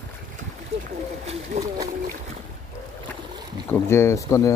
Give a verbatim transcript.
Tylko gdzie, skąd